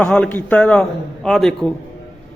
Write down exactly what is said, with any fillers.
ਹਾਲ ਕੀਤਾ ਇਹਦਾ, ਆਹ ਦੇਖੋ